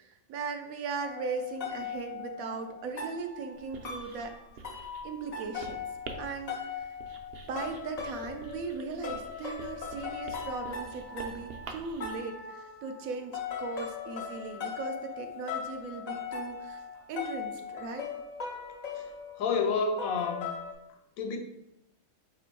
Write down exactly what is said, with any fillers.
where we are racing ahead without really thinking through the implications. And by the time we realize there are serious problems, it will be too late to change course easily because the technology will be too entrenched, right? However, uh, to be